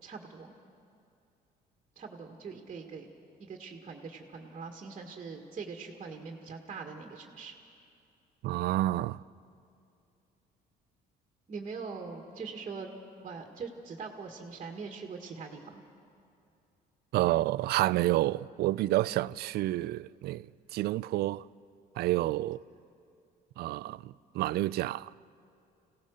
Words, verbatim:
差不多，差不多就一个一个一个区块一个区块，然后新山是这个区块里面比较大的那个城市。啊，你没有就是说，哇，就只到过新山，没有去过其他地方？呃，还没有，我比较想去那个吉隆坡，还有呃马六甲，